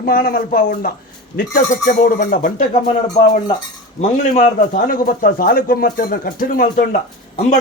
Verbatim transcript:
ಮಾನ ಮಲ್ಪಾವೊಂಡ ನಿತ್ಯ ಸತ್ಯ ಬೋಡು ಬಂಡ ಬಂಟೆ ಕಮ್ಮ ನಡಪಾವೊಂಡ ಮಂಗ್ಳಿ ಮಾರ್ದ ಸಾನುಗು ಬತ್ತ ಸಾಲುಕೊಮ್ಮತ್ತೆ ಕಟ್ಟಿಡು ಮಲ್ತೊಂಡ ಅಂಬ